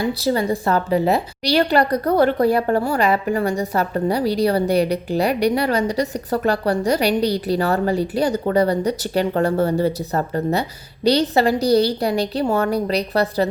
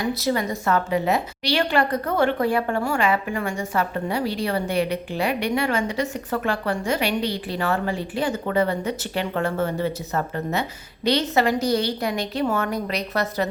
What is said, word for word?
Lunch வந்து சாப்பிடல. Three ஓ clock ஒரு கொய்யாப்பழமும் ஒரு ஆப்பிளும் வந்து சாப்பிட்ருந்தேன். வீடியோ வந்து எடுக்கல. டின்னர் வந்துட்டு சிக்ஸ் ஓ கிளாக் வந்து ரெண்டு இட்லி, நார்மல் இட்லி, அது கூட வந்து சிக்கன் குழம்பு வந்து வச்சு சாப்பிட்ருந்தேன். டே செவன்ட்டி எயிட் அன்னைக்கு மார்னிங் பிரேக்ஃபாஸ்ட் வந்து